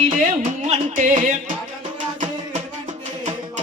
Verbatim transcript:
అంటే